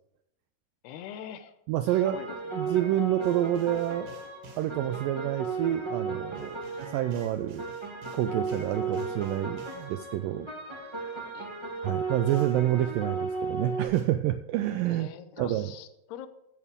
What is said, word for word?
ええー。まあそれが自分の子供であるかもしれないし、あの才能ある後継者であるかもしれないですけど、はい、まあ、全然何もできてないんですけどね。えー、ただそれ